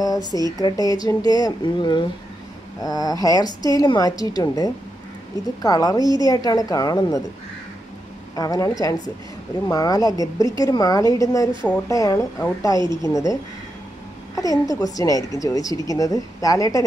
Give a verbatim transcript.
Secret agent hair style മാറ്റിയിട്ടുണ്ട്. ഇത് colour രീതിയായിട്ടാണ് കാണുന്നത്. അവനാണ് ചാൻസ്. ഒരു മാല, ഗബ്രിക്കൊരു മാല ഇടുന്ന ഒരു ഫോട്ടോയാണ് ഔട്ടായിരിക്കുന്നത്. അതെന്ത് ക്വസ്റ്റ്യൻ ആയിരിക്കും ചോദിച്ചിരിക്കുന്നത്? ലാലേട്ടൻ